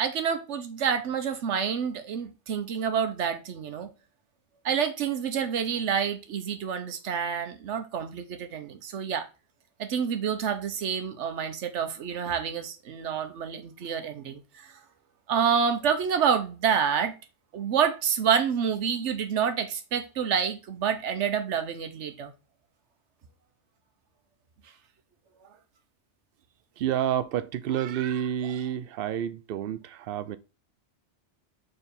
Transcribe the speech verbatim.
I cannot put that much of mind in thinking about that thing, you know. I like things which are very light, easy to understand, not complicated endings. So yeah, I think we both have the same uh, mindset of, you know, having a s- normal and clear ending. Um, talking about that, what's one movie you did not expect to like but ended up loving it later? Yeah, particularly, I don't have it